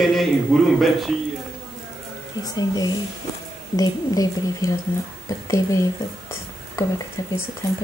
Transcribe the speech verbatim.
Il They say they, they, they believe he doesn't know, but they believe that Göbekli Tepe is a temple.